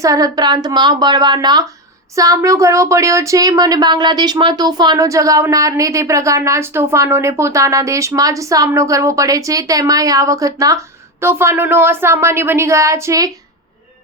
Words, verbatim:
સરહદ પ્રાંતમાં બળવાના સામનો કરવો પડ્યો છે અને બાંગ્લાદેશમાં તોફાનો જગાવનારને તે પ્રકારના જ તોફાનોને પોતાના દેશમાં જ સામનો કરવો પડે છે. તેમાંય આ વખતના તોફાનોનો અસામાન્ય બની ગયા છે.